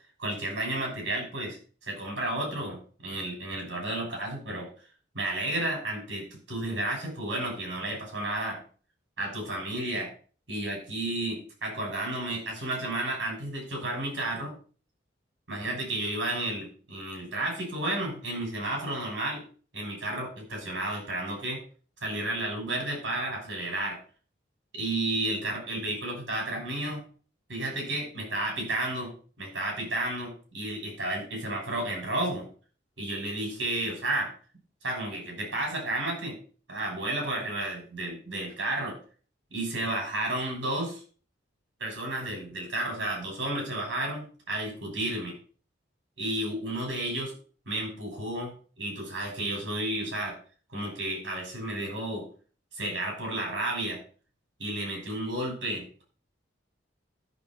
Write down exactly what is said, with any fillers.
Cualquier daño material, pues se compra otro en el, en el peor de los casos, pero me alegra ante tu, tu desgracia, pues bueno, que no le pasó nada a tu familia. Y yo aquí acordándome, hace una semana antes de chocar mi carro, imagínate que yo iba en el, en el tráfico, bueno, en mi semáforo normal, en mi carro estacionado, esperando que saliera la luz verde para acelerar. Y el, carro, el vehículo que estaba atrás mío, fíjate que me estaba pitando, me estaba pitando y estaba el, el semáforo en rojo. Y yo le dije, o sea, o sea, como que, ¿qué te pasa? Cálmate, o sea, vuela por arriba del, del, del carro. Y se bajaron dos personas del, del carro, o sea, dos hombres se bajaron a discutirme. Y uno de ellos me empujó y tú sabes que yo soy, o sea, como que a veces me dejo cegar por la rabia y le metí un golpe